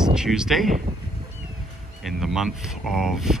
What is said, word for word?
Tuesday in the month of